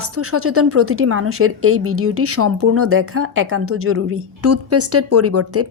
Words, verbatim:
স্বাস্থ্য সচেতন প্রতিটি মানুষের এই ভিডিওটি সম্পূর্ণ দেখা একান্ত জরুরি। টুথপেস্টের পরিবর্তে